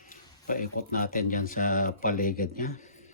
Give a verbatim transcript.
Paikot natin dyan sa paligid niya.